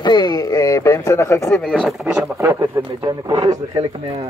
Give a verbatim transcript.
באמצע נחל כסיל יש את כביש המחלוקת בין בית ג'ן לכורפיש, זה חלק מה...